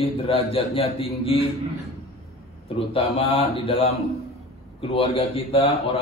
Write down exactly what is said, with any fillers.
derajatnya tinggi, terutama di dalam keluarga kita, orang